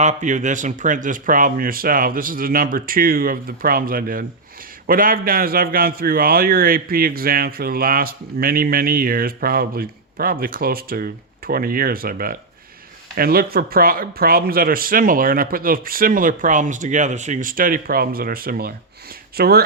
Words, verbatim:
copy of this and print this problem yourself. This is the number two of the problems I did. What I've done is I've gone through all your A P exams for the last many, many years, probably probably close to twenty years, I bet, and look for pro problems that are similar, and I put those similar problems together so you can study problems that are similar. So we're